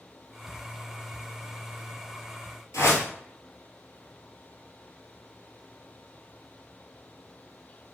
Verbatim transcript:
(no speech)